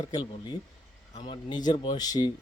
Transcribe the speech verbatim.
circle বলি, আমার নিজের বয়সী